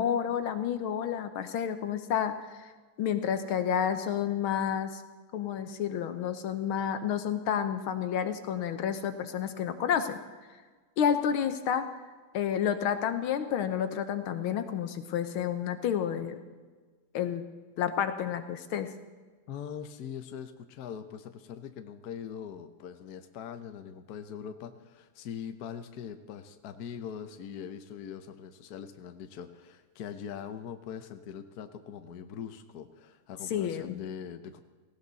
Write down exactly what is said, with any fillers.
amor, hola amigo, hola parcero, ¿cómo está? Mientras que allá son más, ¿cómo decirlo? No son más, no son tan familiares con el resto de personas que no conocen. Y al turista eh, lo tratan bien, pero no lo tratan tan bien a como si fuese un nativo de el- la parte en la que estés. Ah, sí, eso he escuchado. Pues a pesar de que nunca he ido pues ni a España ni a ningún país de Europa, sí varios que pues amigos y he visto videos en redes sociales que me han dicho que allá uno puede sentir el trato como muy brusco a comparación Sí, de, de